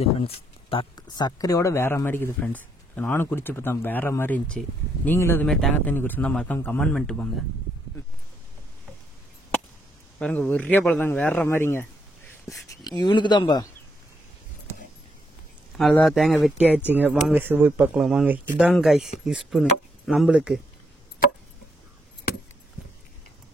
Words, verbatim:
Friends தக் சர்க்கரையோட வேறு மாதிரி இருக்குது ஃப்ரெண்ட்ஸ். நானும் குடிச்சு பார்த்தேன், வேறு மாதிரி இருந்துச்சு. நீங்களும் இதுமாரி தேங்காய் தண்ணி குடிச்சிருந்தா மறக்காம கமெண்ட் பண்ணிட்டு போங்க. பாருங்க ஒரே போல தாங்க, வேற மாதிரிங்க. இவனுக்கு தான்ப்பா அதுதான் தேங்காய் வெட்டி ஆயிடுச்சுங்க. வாங்க போய் பார்க்கலாம் வாங்க. இதாங்க காய்ஸ் ஸ்பூனு நம்மளுக்கு.